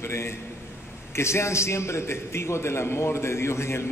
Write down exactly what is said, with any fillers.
Que sean siempre testigos del amor de Dios en el mundo.